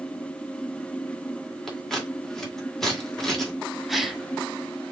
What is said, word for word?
(no speech)